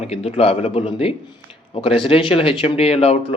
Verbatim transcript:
మనకి ఇందులో అవైలబుల్ ఉంది. ఒక రెసిడెన్షియల్ హెచ్ఎండిఏ లేఅవుట్లో